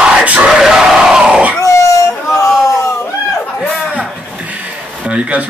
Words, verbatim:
Trio! Uh, you guys